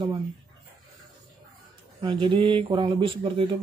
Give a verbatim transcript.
teman. Nah, jadi kurang lebih seperti itu.